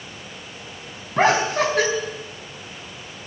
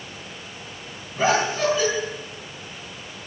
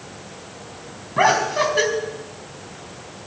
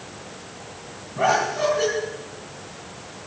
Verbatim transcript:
(no speech)